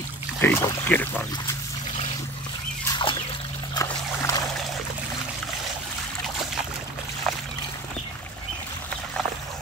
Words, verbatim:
There you go. Get it, Bobby.